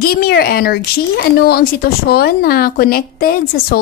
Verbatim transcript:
Give me your energy. Ano ang sitwasyon na connected sa soul